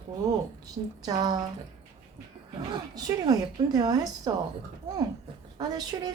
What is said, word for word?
오, 진짜 슈리가 예쁜 대화 했어. 응. 안에 슈리